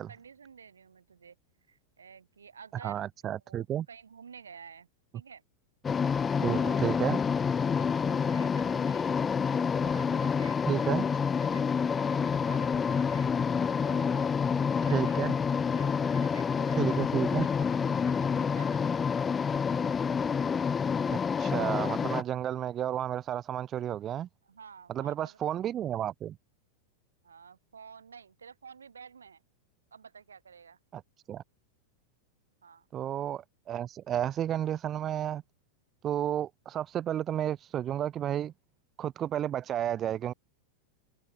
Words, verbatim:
Condition दे रही हूँ मैं तुझे ए, कि हाँ, अगर अच्छा, ठीक तू है। कहीं घूमने गया है, ठीक है, ठीक ठीक है। ठीक है। ठीक है। ठीक है। ठीक है। अच्छा, मतलब मैं जंगल में गया और वहां मेरा सारा सामान चोरी हो गया है। हाँ मतलब मेरे पास और फोन भी नहीं है वहां पे। हाँ, फोन नहीं, तेरा फोन भी बैग में है, अब बता क्या करेगा। अच्छा, हाँ तो ऐसे ऐसी कंडीशन में तो सबसे पहले तो मैं सोचूंगा कि भाई खुद को पहले बचाया जाए, क्योंकि